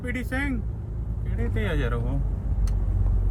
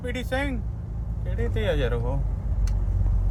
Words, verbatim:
ਪੀਡੀ ਸਿੰਘ ਕਿਹੜੇ ਤੇ ਆ ਯਾਰ ਉਹ